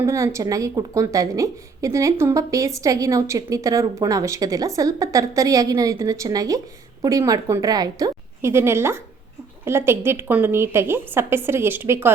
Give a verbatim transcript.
ನಾನು ಚೆನ್ನಾಗಿ ಕುಟ್ಕೊತಾ ಇದ್ದೀನಿ. ಇದನ್ನೇ ತುಂಬ ಪೇಸ್ಟಾಗಿ ನಾವು ಚಟ್ನಿ ಥರ ರುಬ್ಬೋಣ ಅವಶ್ಯಕತೆ ಇಲ್ಲ. ಸ್ವಲ್ಪ ತರ್ತರಿಯಾಗಿ ನಾನು ಇದನ್ನು ಚೆನ್ನಾಗಿ ಪುಡಿ ಮಾಡಿಕೊಂಡ್ರೆ ಆಯಿತು. ಇದನ್ನೆಲ್ಲ ಎಲ್ಲ ತೆಗೆದಿಟ್ಕೊಂಡು ನೀಟಾಗಿ ಸಪ್ಪೆಸರಿಗೆ ಎಷ್ಟು ಬೇಕೋ